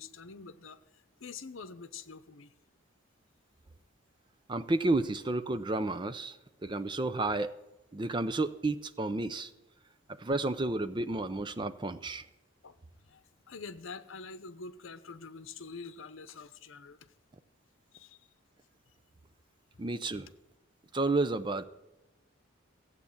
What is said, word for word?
stunning, but the pacing was a bit slow for me. I'm picky with historical dramas. They can be so high, they can be so hit or miss. I prefer something with a bit more emotional punch. I get that. I like a good character driven story regardless of genre. Me too. It's always about